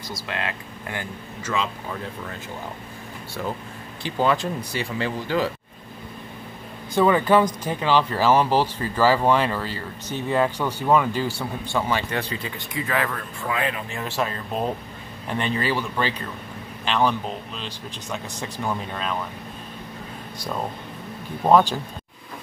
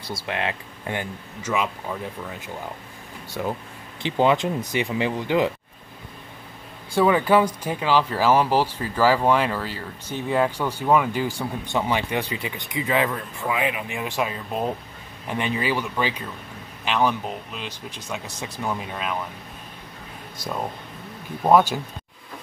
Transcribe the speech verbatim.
back and then drop our differential out. So keep watching and see if I'm able to do it. So when it comes to taking off your Allen bolts for your driveline or your C V axles, you want to do something, something like this, where you take a screwdriver and pry it on the other side of your bolt, and then you're able to break your Allen bolt loose, which is like a six millimeter Allen. So keep watching.